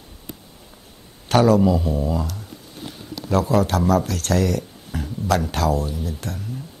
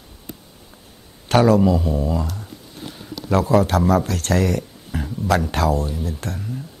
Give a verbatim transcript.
ถ้าเราโมโหเราก็ธรรมะไปใช้บรรเทาเป็นต้น